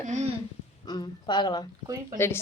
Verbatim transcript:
ம் பார்க்கலாம்.